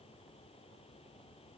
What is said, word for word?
(no speech)